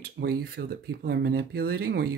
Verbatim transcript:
where you feel that people are manipulating, where you